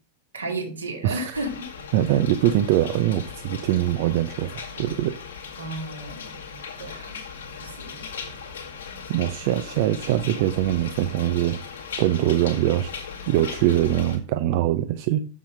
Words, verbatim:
开眼界了。那但也不一定对啊，因为我只是听某一边说法，对不对？嗯。那下下下次可以再跟你们分享一些更多这种比较有趣的那种港澳的那些。